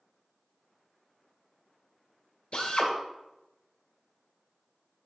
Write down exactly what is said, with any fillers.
(no speech)